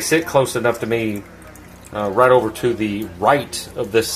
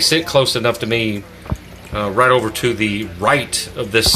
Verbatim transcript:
sit close enough to me, uh, right over to the right of this